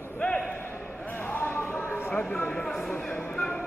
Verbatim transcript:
Hey!